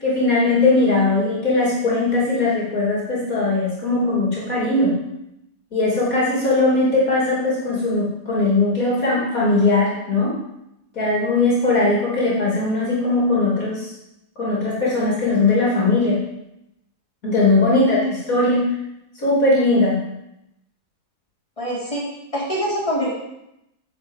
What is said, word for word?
que finalmente mira y que las cuentas y las recuerdas pues todavía es como con mucho cariño. Y eso casi solamente pasa pues con, su, con el núcleo familiar, ¿no? Ya es muy esporádico que le pase a uno así como con, otros, con otras personas que no son de la familia. Entonces, muy bonita tu historia, súper linda. Pues sí, es que ella se convirtió